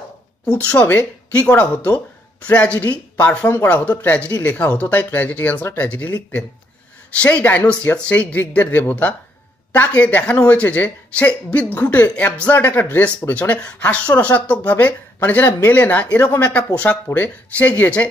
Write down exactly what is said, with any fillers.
উৎসবে কি করা হতো, ট্র্যাজেডি পারফর্ম করা হতো, ট্র্যাজেডি লেখা হতো, তাই ট্র্যাজেডিয়ানসরা ট্র্যাজেডি লিখতেন। সেই ডাইনোসিয়াস, সেই গ্রিকদের দেবতা, তাকে দেখানো হয়েছে যে সে বিদঘুটে অ্যাবসার্ড একটা ড্রেস পরেছে, মানে হাস্যরসাত্মকভাবে, মানে যেটা মেলে না এরকম একটা পোশাক পরে সে গিয়েছে